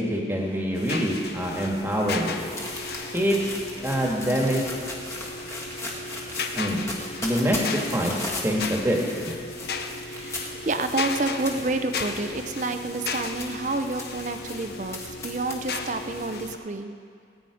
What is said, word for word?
it can be really uh, empowering. It uh, demystifies things a bit. Yeah, that's a good way to put it. It's like understanding how your phone actually works beyond just tapping on the screen.